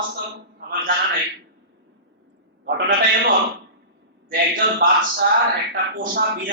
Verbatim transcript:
বাস্তব আমার জানা নাই। ঘটনাটা এমন যে একজন বাদশার একটা পোষা